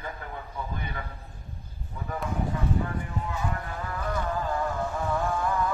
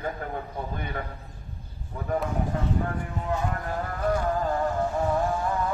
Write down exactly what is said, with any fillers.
والفضيلة ودار محمد وعلى